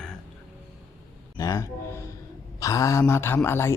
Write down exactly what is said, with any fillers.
นะพามาทำอะไร